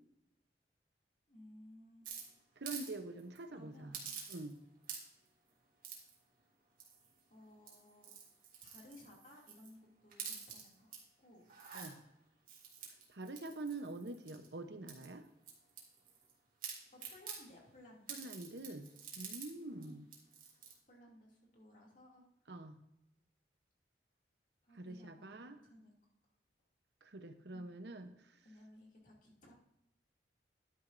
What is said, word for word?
음... 그런 지역을 좀 찾아보자. 응. 어... 바르샤바 이런 곳도 괜찮은 것 같고. 어. 바르샤바는 어느 지역, 어디 나라야? 어, 폴란드야, 폴란드. 폴란드? 음. 폴란드 수도라서. 어. 바르샤바. 그래, 그러면은. 왜냐면 이게 다 기차.